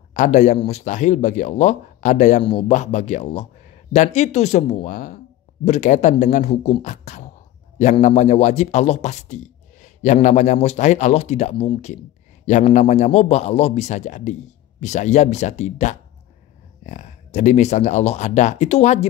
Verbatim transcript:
Ada yang mustahil bagi Allah, ada yang mubah bagi Allah. Dan itu semua berkaitan dengan hukum akal. Yang namanya wajib Allah pasti. Yang namanya mustahil Allah tidak mungkin. Yang namanya mubah Allah bisa jadi. Bisa iya, bisa tidak. Ya, jadi misalnya Allah ada, itu wajib